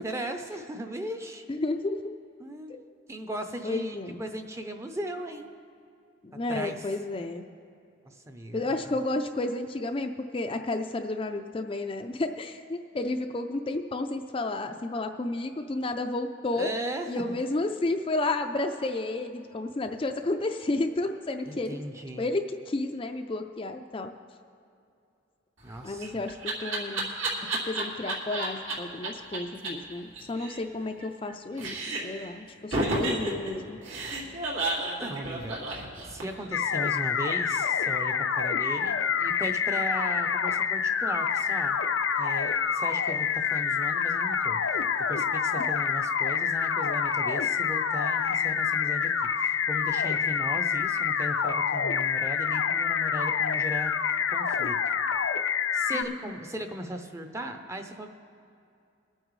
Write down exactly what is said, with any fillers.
Interessa? Vixe. Quem gosta de, de coisa antiga é museu, hein? Atrás. É, pois é. Nossa, amiga. Eu acho que eu gosto de coisa antiga mesmo, porque aquela história do meu amigo também, né? Ele ficou um tempão sem falar, sem falar comigo, do nada voltou. É. E eu mesmo assim fui lá, abracei ele, como se nada tivesse acontecido, sendo que ele, tipo, ele que quis, né, me bloquear e tal. Nossa. Mas eu acho que eu tô, eu tô precisando criar coragem pra algumas coisas mesmo, né? Só não sei como é que eu faço isso. Eu acho que eu sou sozinha mesmo. Se acontecer mais uma vez, você olha pra cara dele e pede pra conversa particular. Assim, ó, é, você acha que eu vou estar falando zoando, mas eu não tô. Eu percebi que você tá falando algumas coisas, é uma coisa da minha cabeça. Se voltar, a gente encerra nossa amizade aqui. Vamos deixar entre nós isso, eu não quero falar com a tua namorada, nem com a minha namorada pra não gerar conflito. Se ele, se ele começar a surtar, aí você pode